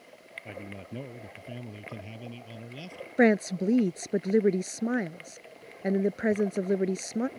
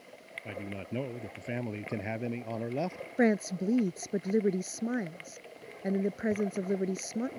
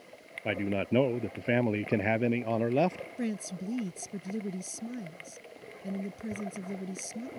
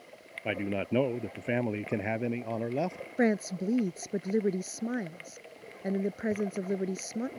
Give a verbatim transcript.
I do not know that the family can have any honor left. France bleeds, but Liberty smiles. And in the presence of Liberty's smile,